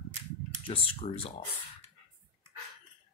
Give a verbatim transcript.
just screws off.